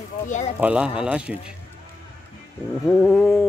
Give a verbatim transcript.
Olha lá, olha lá, gente. Uhum.